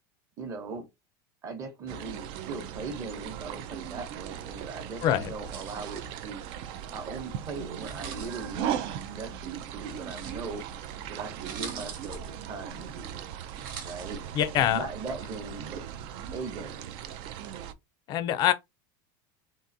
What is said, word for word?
You know, I definitely still play games, I don't play that much, but I definitely right. don't allow it to, I only play it when I literally necessary to, when I know that I can give myself the time to do it, right? Yeah. Not that game, but a game. And I,